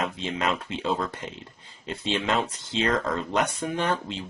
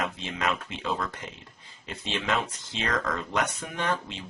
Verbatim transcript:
have the amount we overpaid. If the amounts here are less than that, we